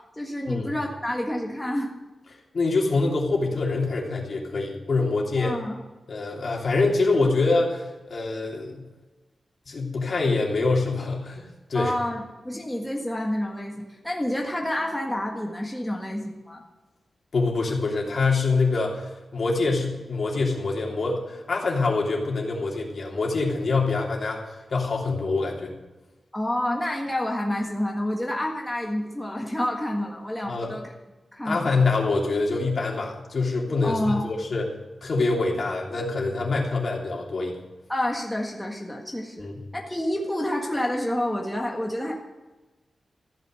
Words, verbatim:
就是你不知道从嗯。哪里开始看。那你就从那个霍比特人开始看也可以，或者魔戒，嗯。呃呃，反正其实我觉得，呃，这不看也没有什么，对。哦，不是你最喜欢的那种类型。那你觉得它跟《阿凡达》比呢，是一种类型吗？不不不是不是，它是那个魔戒是魔戒是魔戒魔阿凡达，我觉得不能跟魔戒比啊，魔戒肯定要比阿凡达要好很多，我感觉。哦，那应该我还蛮喜欢的。我觉得《阿凡达》已经不错了，挺好看的了，我两部都看呃，看了。阿凡达我觉得就一般吧，就是不能算作哦，是特别伟大的，那可能它卖票卖的比较多一点。啊，是的，是的，是的，确实。嗯。那第一部它出来的时候，我觉得还，我觉得还